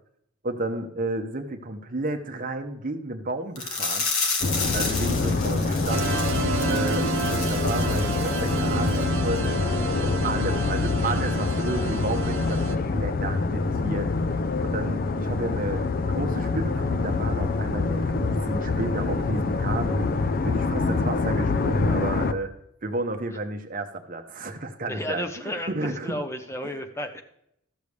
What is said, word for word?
Und dann äh, sind wir komplett rein gegen den Baum gefahren. Also gegen so einen Stand. Da waren wir also alles, was du irgendwie Baum bringst, dann Geländer mit Tieren. Und dann, ich habe ja eine große Spinnenflut, da waren auf einmal ein bisschen später auf diesem Kanu. Bin ich fast ins Wasser gesprungen, aber äh, wir wurden auf jeden Fall nicht erster Platz. Das kann ich ja, sagen. das, das glaube ich, auf jeden Fall.